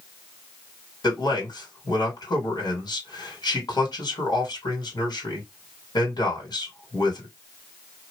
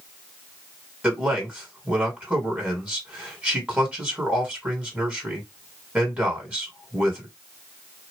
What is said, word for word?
At length, when October ends, she clutches her offspring's nursery and dies withered.